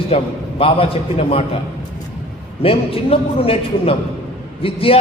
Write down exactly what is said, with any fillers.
బాబా చెప్పిన మాట మేము చిన్నప్పుడు నేర్చుకున్నాం. విద్య